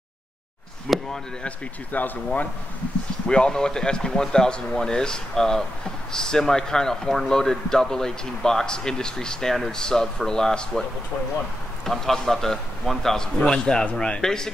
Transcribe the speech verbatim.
Moving on to the S B two thousand one. We all know what the S B one thousand one is. Uh, semi kind of horn-loaded double eighteen box industry standard sub for the last what? Double twenty-one. I'm talking about the one thousand first. one thousand, right. Basic